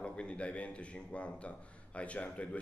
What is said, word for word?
quindi dai venti ai cinquanta ai cento ai duecento